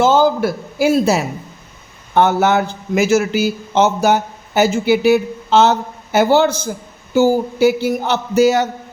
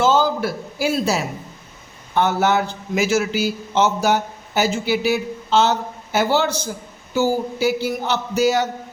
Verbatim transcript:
absorbed in them. A large majority of the educated are averse to taking up their